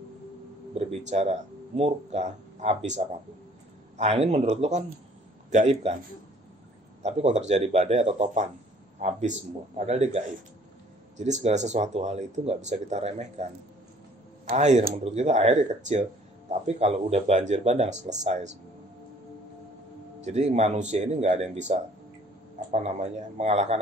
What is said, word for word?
berbicara murka, habis apapun. Angin menurut lo kan gaib kan, tapi kalau terjadi badai atau topan, habis semua, padahal dia gaib. Jadi segala sesuatu hal itu nggak bisa kita remehkan. Air, menurut kita airnya kecil, tapi kalau udah banjir bandang selesai semua. Jadi manusia ini nggak ada yang bisa apa namanya mengalahkan